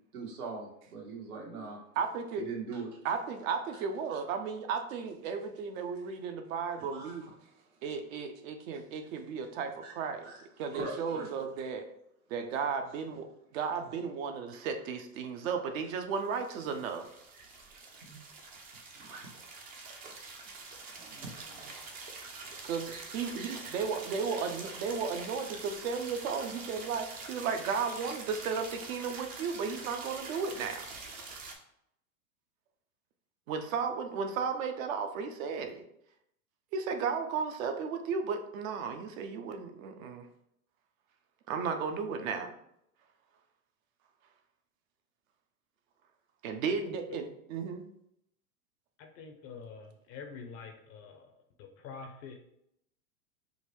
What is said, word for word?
through Saul, but he was like, nah, I think it, he didn't do it. I think I think it was. I mean, I think everything that we read in the Bible, we, it, it it can it can be a type of Christ, because it shows us that that God been God been wanting to set these things up, but they just weren't righteous enough. Because he, he, they were they were they were anointed. Because Samuel told him, he said, like he was like, God wanted to set up the kingdom with you, but he's not going to do it now. When Saul when, when Saul made that offer, he said it. He said, God was going to set up it with you, but no, you said you wouldn't. Mm-mm. I'm not going to do it now. And then, it, mm-hmm. I think uh, every like uh, the prophet.